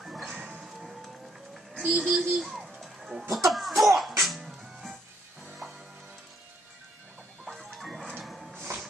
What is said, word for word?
Hee hee hee. What the fuck?